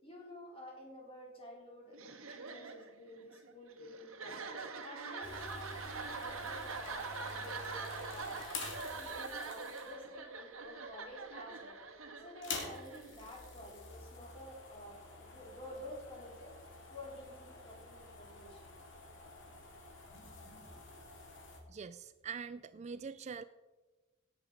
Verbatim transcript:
You know, uh, in our childhood, experiences in the school days, and you know, uh, listening to uh, college classes. So they were telling that colleges, matter, uh, th- th- those colleges were giving free education. Yes, and major challenge